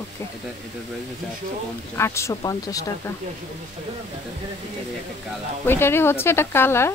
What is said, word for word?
ওকে, এটা এটার প্রাইস হচ্ছে আটশো পঞ্চাশ টাকা। ওইটারই হচ্ছে এটা কালার।